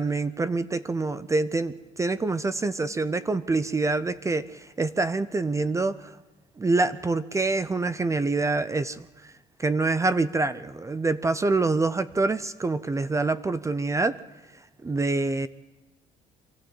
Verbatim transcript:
También permite como, te, te, tiene como esa sensación de complicidad de que estás entendiendo la, por qué es una genialidad eso, que no es arbitrario. De paso, los dos actores como que les da la oportunidad de